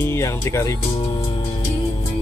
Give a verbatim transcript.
yang tiga ribu